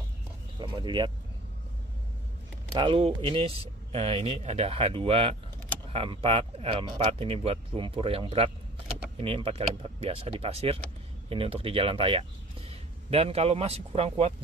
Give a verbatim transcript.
kalau mau dilihat. Lalu ini eh, ini ada H dua, H empat, L empat, ini buat lumpur yang berat. Ini empat kali empat biasa di pasir, ini untuk di jalan raya. Dan kalau masih kurang kuat